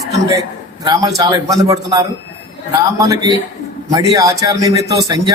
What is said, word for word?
గ్రామాలు చాలా ఇబ్బంది పడుతున్నారు. బ్రాహ్మణులకి మడి ఆచార నిమిత్తం సంధ్య